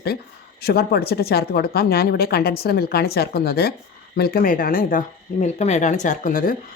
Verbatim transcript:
Sugar പൊടിച്ചിട്ട് ചേർത്ത് കൊടുക്കാം. ഞാനിവിടെ കണ്ടൻസ്ഡ് മിൽക്കാണ് ചേർക്കുന്നത്. മിൽക്ക് മെയ്ഡാണ്, ഇതാ ഈ മിൽക്ക് മെയ്ഡാണ് ചേർക്കുന്നത്.